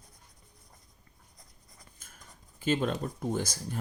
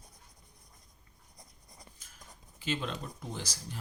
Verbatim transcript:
के बराबर to S है।